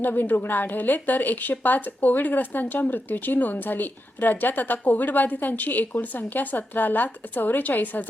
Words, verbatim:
नवीन रुग्ण आढळले तर एकशे पाच कोविडग्रस्तांच्या मृत्यूची नोंद झाली। राज्यात आता कोविड बाधितांची एकूण संख्या सतरा लाख चौवेचाळीस हजार